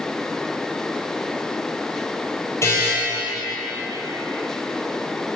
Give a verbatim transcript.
(no speech)